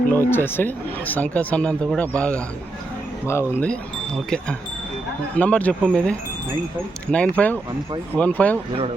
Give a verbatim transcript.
లో వచ్చేసి సంకసన్నంత కూడా బాగా బాగుంది. ఓకే, నంబర్ చెప్పు మీది. Nine five nine five one five one five